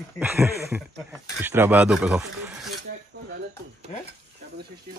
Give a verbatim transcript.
Fiz trabalhador, pessoal.